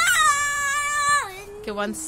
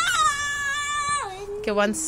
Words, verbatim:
Okay, once